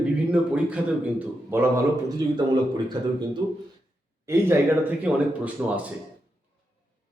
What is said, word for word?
বিভিন্ন পরীক্ষাতেও কিন্তু বলা ভালো প্রতিযোগিতামূলক পরীক্ষাতেও কিন্তু এই জায়গাটা থেকে অনেক প্রশ্ন আসে।